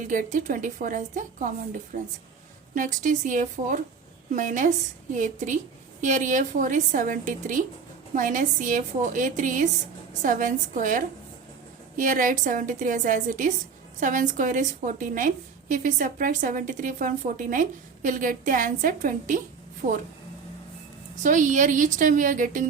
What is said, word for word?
we'll get the twenty-four as the common difference. Next is A four minus A three. Here A four is seventy-three minus A four, A three is seven square. Here write seventy-three as, as it is. seven square is forty-nine. If we subtract seventy-three from forty-nine, we'll get the answer twenty-four. So here each time we are getting